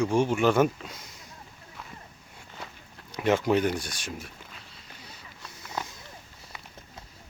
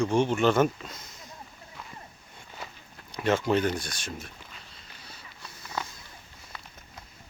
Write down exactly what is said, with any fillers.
Çubuğu buralardan yakmayı deneyeceğiz şimdi.